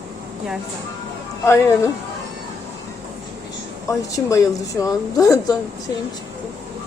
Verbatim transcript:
Yersen. Aynen. Ay içim bayıldı şu an. Şeyim çıktı.